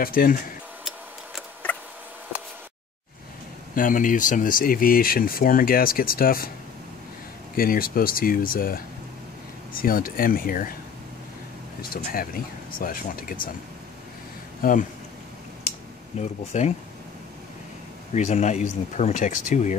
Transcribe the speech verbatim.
left in. Now I'm going to use some of this aviation former gasket stuff. Again, you're supposed to use uh, sealant M here. I just don't have any, slash want to get some. Um, notable thing, the reason I'm not using the Permatex two here